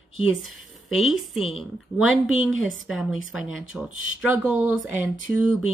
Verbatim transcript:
He is facing, one being his family's financial struggles, and two being